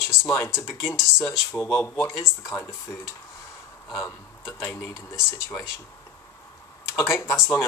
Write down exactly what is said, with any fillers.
conscious mind to begin to search for, well, what is the kind of food um, that they need in this situation. Okay, that's long enough.